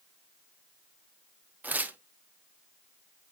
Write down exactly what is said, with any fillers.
(no speech)